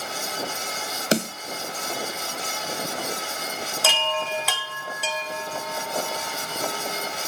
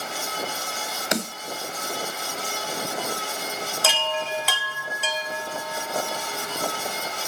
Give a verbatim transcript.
(no speech)